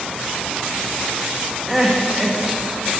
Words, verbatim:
(no speech)